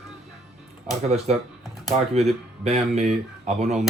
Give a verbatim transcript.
Arkadaşlar takip edip beğenmeyi, abone olmayı